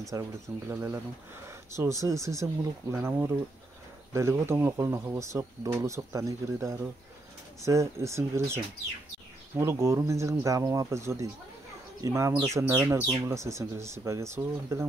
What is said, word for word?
Sarabudum Galalano. So, Sisam Lanamoro, the Legotom local Nohovosok, Dolusok Tani Gridaro, say Isingrism. Molo Gorum in Gama Pazodi, Imamula Sanara Gumula Sisingris, so